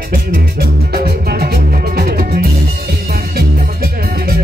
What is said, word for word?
Baby,